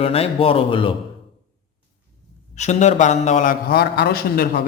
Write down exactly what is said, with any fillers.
তুলনায় বড় হলো। সুন্দর বারান্দাওয়ালা ঘর আরো সুন্দর হবে।